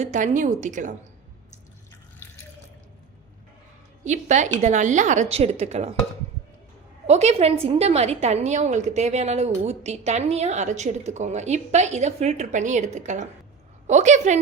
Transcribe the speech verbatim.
தண்ணி ஊற்றிக்கலாம். இப்போ இதை நல்லா அரைச்சி எடுத்துக்கலாம். ஓகே ஃப்ரெண்ட்ஸ், இந்த மாதிரி தண்ணியாக உங்களுக்கு தேவையான அளவு ஊற்றி தண்ணியாக அரைச்சி எடுத்துக்கோங்க. இப்போ இதை ஃபில்ட்ரு பண்ணி எடுத்துக்கலாம். Okay friends.